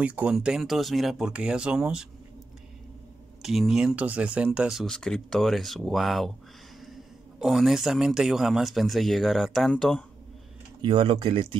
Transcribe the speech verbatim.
Muy contentos, mira, porque ya somos quinientos sesenta suscriptores. Wow. Honestamente yo jamás pensé llegar a tanto. Yo a lo que le tiré